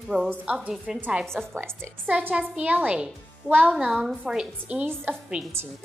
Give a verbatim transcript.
rolls of different types of plastic, such as P L A, well known for its ease of printing.